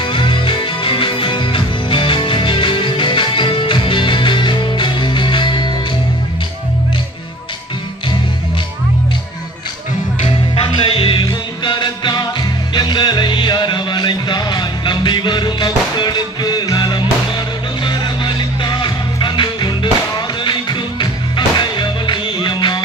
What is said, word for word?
நம்பி வரும் மக்களுக்கு நலமும் அருளும் வரமளித்தார். அன்பு கொண்டு ஆதரிக்கும் அன்னை அவள் நீ அம்மா.